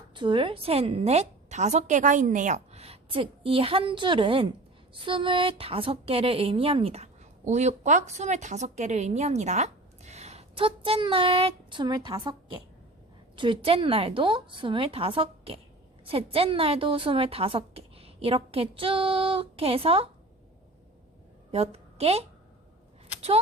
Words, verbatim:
둘, 셋, 넷, 다섯 개가 있네요. 즉, 이 한 줄은 스물다섯 개를 의미합니다. 우유곽 스물다섯 개를 의미합니다. 첫째 날 스물다섯 개, 둘째 날도 스물다섯 개, 셋째 날도 스물다섯 개, 이렇게 쭉 해서 몇 개? 총